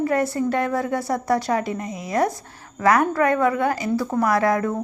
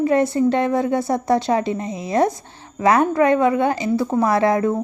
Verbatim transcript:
Racing డ్రైవర్గా సత్తా చాటిన హేయస్ వ్యాన్ డ్రైవర్గా ఎందుకు మారాడు?